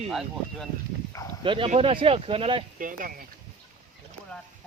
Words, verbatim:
เขื่อนอำเภอนาเชือกเขื่อนอะไรเขื่อนดังไง